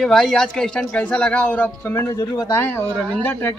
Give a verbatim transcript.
भाई आज का स्टंट कैसा लगा और आप कमेंट में जरूर बताएं। और रविंदर ट्रैक्टर